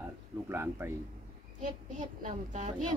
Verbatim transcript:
ลูกหลานไปเฮ็ดเฮ็ดน้ำตาเทียน